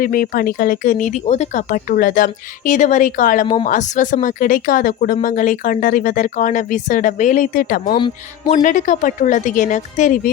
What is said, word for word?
உரிமை பணிகளுக்கு நிதி ஒதுக்கப்பட்டுள்ளது. இதுவரை காலமும் அஸ்வசம கிடைக்காத குடும்பங்களை கண்டறிவதற்கான விசேட வேலை திட்டமும் முன்னெடுக்கப்பட்டுள்ளது என தெரிவித்தார்.